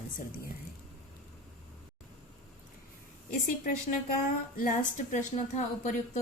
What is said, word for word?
Answer दिया है। इसी प्रश्न का लास्ट प्रश्न था उपर्युक्त